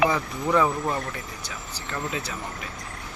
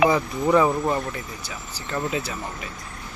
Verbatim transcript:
ತುಂಬ ದೂರವರೆಗೂ ಆಗ್ಬಿಟ್ಟೈತೆ jam, ಸಿಕ್ಕಾಬಿಟ್ಟೆ jam ಆಗ್ಬಿಟ್ಟೈತೆ.